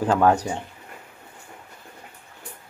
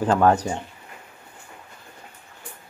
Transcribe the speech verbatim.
我想把它剪。